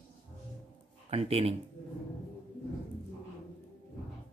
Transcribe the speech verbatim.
containing